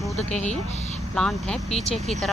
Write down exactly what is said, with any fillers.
दूध के ही प्लांट हैं। पीछे की तरफ